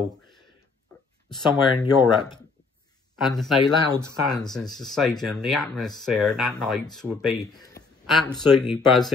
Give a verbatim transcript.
somewhere in Europe, and they allowed fans into the stadium, the atmosphere that night would be absolutely buzzing.